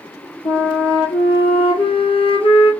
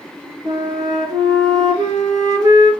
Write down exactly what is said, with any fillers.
(no speech)